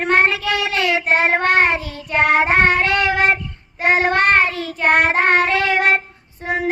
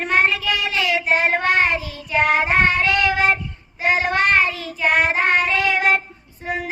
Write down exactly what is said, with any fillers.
मन केले तलवारीच्या धारेवर, तलवारीच्या धारेवर